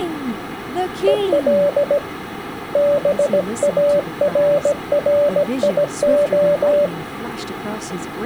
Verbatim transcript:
The king! As he listened to the cries, a vision swifter than lightning flashed across his brain.